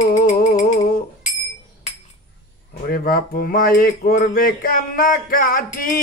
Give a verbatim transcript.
ওরে বাপ মায়ে করবে কান্না কাটি